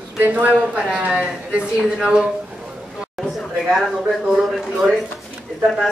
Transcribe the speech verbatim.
De nuevo, para decir de nuevo, vamos a entregar a nombre de todos los regidores esta taza.